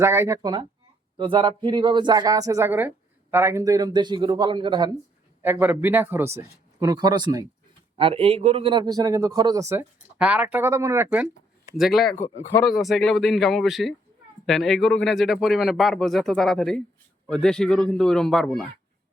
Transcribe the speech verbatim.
জায়গায় থাকতো না। তো যারা ফ্রি ভাবে জায়গা আছে জাগরে তারা কিন্তু এরকম দেশি গরু পালন করে হান একবারে বিনা খরচে, কোনো খরচ নাই। আর এই গরু কেনার পিছনে কিন্তু খরচ আছে। হ্যাঁ, আর একটা কথা মনে রাখবেন, যেগুলা খরচ আছে এগুলো বোধ ইনকামও বেশি। দেন এই গরু কিনা যেটা পরিমাণে বাড়বো যত তাড়াতাড়ি, ওই দেশি গরু কিন্তু ওইরকম বাড়বো না।